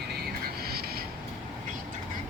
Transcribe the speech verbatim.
ดีๆนะครับนอกจากนั้น